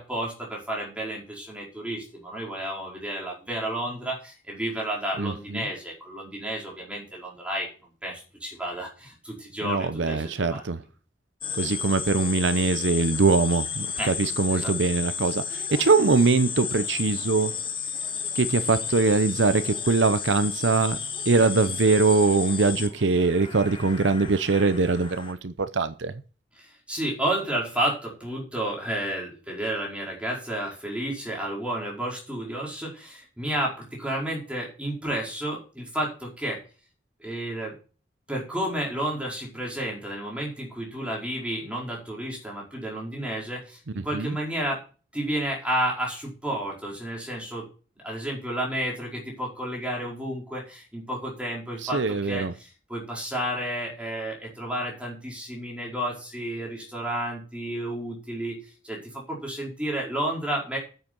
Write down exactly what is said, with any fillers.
apposta per fare bella impressione ai turisti, ma noi volevamo vedere la vera Londra e viverla da Mh-mh. londinese. Con londinese ovviamente London Eye non penso tu ci vada tutti i giorni, No, tutte le beh, settimane. certo. Così come per un milanese il Duomo, Ecco, capisco molto esa bene la cosa. E c'è un momento preciso che ti ha fatto realizzare che quella vacanza era davvero un viaggio che ricordi con grande piacere ed era davvero molto importante? Sì, oltre al fatto appunto, ehm, vedere la mia ragazza felice al Warner Bros Studios, mi ha particolarmente impresso il fatto che, ehm, per come Londra si presenta nel momento in cui tu la vivi non da turista, ma più da londinese, in qualche Mh-mh. maniera ti viene a a supporto, cioè nel senso, ad esempio la metro che ti può collegare ovunque in poco tempo, il Sì, fatto è che vero. puoi passare, ehm, e trovare tantissimi negozi, ristoranti utili, cioè ti fa proprio sentire Londra me